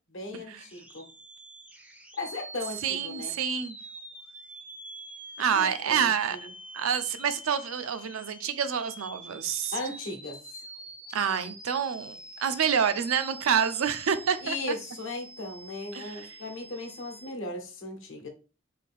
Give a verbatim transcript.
Bem antigo. Mas não é tão antigo, Sim, né. sim. Não Ah, é é tão a antigo. as mas você tá ouvi ouvindo as antigas ou as novas? Antigas. Ah, então, as melhores, né, no caso. Isso, é então, né, as pra mim também são as melhores, as antiga.